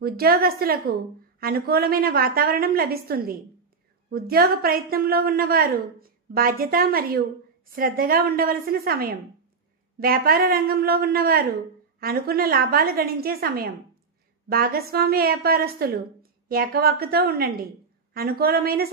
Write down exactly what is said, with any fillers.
ఉద్యోగస్తులకు అనుకూలమైన వాతావరణం లభిస్తుంది. ఉద్యోగ ప్రయత్నంలో ఉన్నవారు బాధ్యత మరియు శ్రద్ధగా ఉండవలసిన సమయం. వ్యాపార రంగంలో ఉన్నవారు అనుకున్న లాభాలు గణించే సమయం. భాగస్వామ్య వ్యాపారస్తులు ఏకవాక్కుతో ఉండండి. అనుకూలమైన